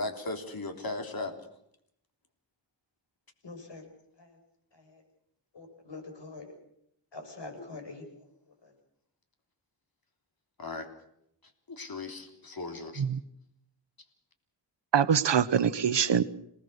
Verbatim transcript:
Access to your Cash App? No, sir. I had, I had another card outside the card that he. All right. Sharice, the floor is yours. I was talking to Keisha.